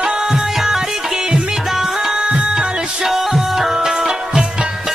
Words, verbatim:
(no speech)